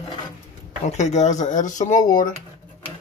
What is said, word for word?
Okay, guys, I added some more water.